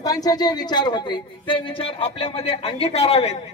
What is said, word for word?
त्यांचे जे विचार होते ते विचार आपल्यामध्ये अंगीकारावेत